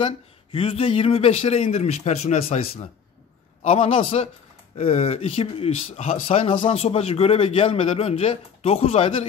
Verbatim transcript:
yüzde yirmi beşlere indirmiş personel sayısını. Ama nasıl? Ee, iki, Sayın Hasan Sopacı göreve gelmeden önce dokuz aydır